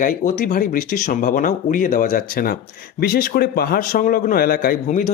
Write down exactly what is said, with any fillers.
অতি ভারী বৃষ্টির সম্ভাবনাও উড়িয়ে দেওয়া যাচ্ছে না। বিশেষ করে পাহাড় সংলগ্ন এলাকায় ভূমিধস